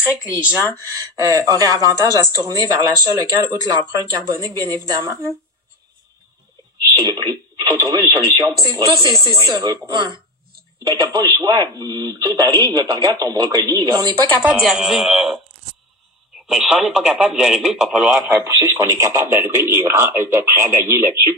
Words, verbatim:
serait que les gens euh, auraient avantage à se tourner vers l'achat local, outre l'empreinte carbonique, bien évidemment. Là. C'est le prix. Il faut trouver une solution pour c'est, toi, c'est, c'est ça. Ouais. Ben, t'as pas le choix. Tu sais, t'arrives, tu regardes ton brocoli. Là. On n'est pas capable d'y arriver. Euh, ben, si on n'est pas capable d'y arriver, il va falloir faire pousser ce qu'on est capable d'arriver et de travailler là-dessus.